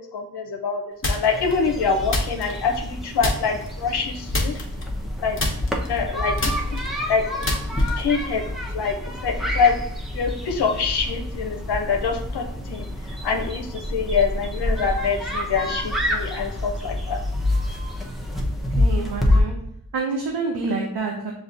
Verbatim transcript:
complaints about this one. Like even if you are working and you actually try like brushes too, like uh, like like catered, like it's like it's like you're a piece of shit, you understand, that just touch the thing. And he used to say yes, Nigerians are messy, they are shitty and stuff like that. Hey, man. And it shouldn't be like that.